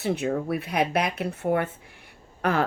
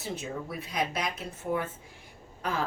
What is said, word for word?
Messenger, we've had back and forth uh,